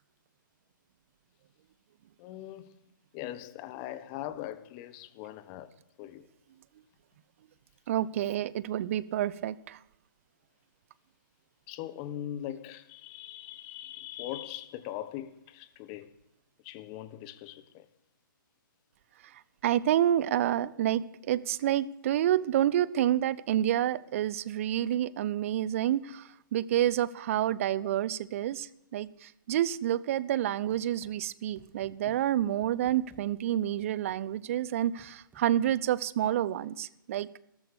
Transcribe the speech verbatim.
Mm, yes, I have at least one hour for you. Okay, it would be perfect. So, on like, what's the topic today which you want to discuss with me? I think uh, like it's like do you don't you think that India is really amazing because of how diverse it is? Like just look at the languages we speak. Like there are more than twenty major languages and hundreds of smaller ones. Like